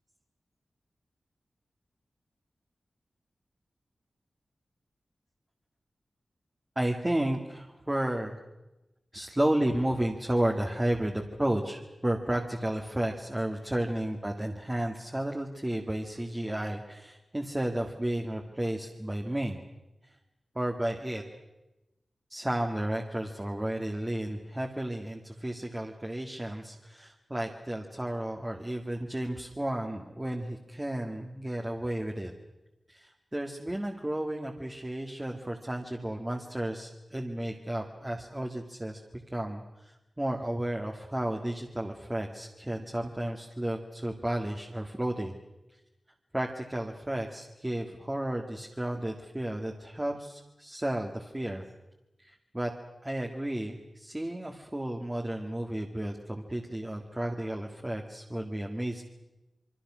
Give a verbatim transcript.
I think we're slowly moving toward a hybrid approach where practical effects are returning but enhanced subtlety by C G I instead of being replaced by me or by it. Some directors already lean heavily into physical creations like Del Toro or even James Wan when he can get away with it. There's been a growing appreciation for tangible monsters and makeup as audiences become more aware of how digital effects can sometimes look too polished or floaty. Practical effects give horror this grounded feel that helps sell the fear. But I agree, seeing a full modern movie built completely on practical effects would be amazing.